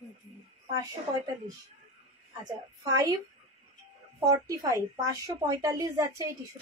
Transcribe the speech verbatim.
পাঁচশো পঁয়তাল্লিশ আচ্ছা ফাইভ ফর্টি ফাইভ পাঁচশো পঁয়তাল্লিশ যাচ্ছে এই টিস্যু